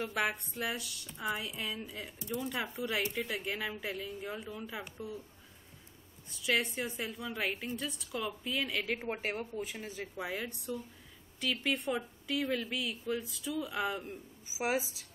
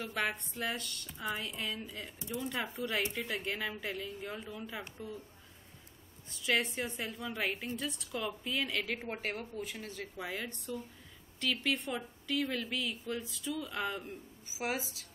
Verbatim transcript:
So backslash in, don't have to write it again. I'm telling you all, don't have to stress yourself on writing. Just copy and edit whatever portion is required. So T P forty will be equals to um, first